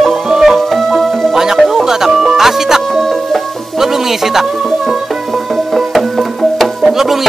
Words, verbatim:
Banyak juga tak. Kasih tak. Lo belum ngisi tak. Lo belum